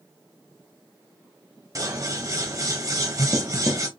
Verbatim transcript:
(no speech)